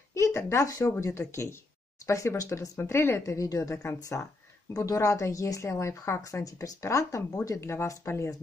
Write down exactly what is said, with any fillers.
и тогда все будет окей. Спасибо, что досмотрели это видео до конца. Буду рада, если лайфхак с антиперспирантом будет для вас полезным.